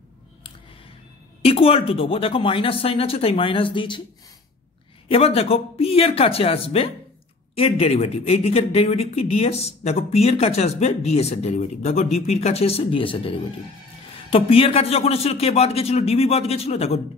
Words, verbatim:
Equal to দেবো, দেখো minus sine আছে তাই মাইনাস দিয়েছি। এবার দেখো পি এর কাছে আসবে এর ডেরিভেটিভ, এই দিকের ডেরিভেটিভ কি ডিএস, দেখো পি এর কাছে আসবে ডিএস এর ডেরিভেটিভ, দেখো ডিপির কাছে এসে ডিএস এর ডেরিভেটিভ। তো পি এর কাছে যখন এসেছিল কে বাদ গেছিল, ডিবি বাদ গেছিল, দেখো